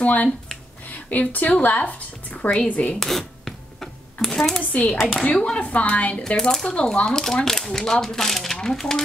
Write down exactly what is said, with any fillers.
one. We have two left. It's crazy. I'm trying to see. I do want to find, there's also the llama thorns. I love to find the llama thorns.